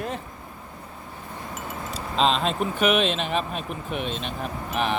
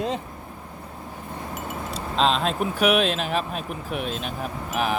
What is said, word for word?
อ่าให้คุ้นเคยนะครับให้คุ้นเคยนะครับอ่า